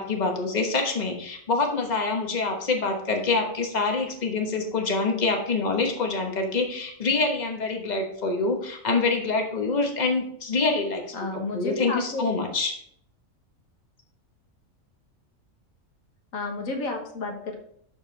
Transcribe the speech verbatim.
की बातों से। सच में बहुत मज़ा आया मुझे आपसे बात करके, आपके सारे एक्सपीरियंसेस को जान के, आपकी नॉलेज को जान करके। Really I am very glad for you. I am very glad to you and really likes to a, talk to मुझे यू। भी थैंक यू आपसे सो मच। अ, मुझे भी आपसे बात कर